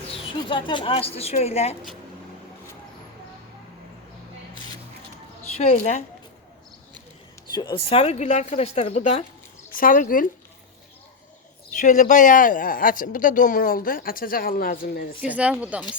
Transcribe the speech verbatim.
Şu zaten açtı şöyle. Şöyle. Şu sarı gül arkadaşlar, bu da sarı gül. Şöyle bayağı aç, bu da domur oldu. Açacak lazım verirse. Güzel budamış.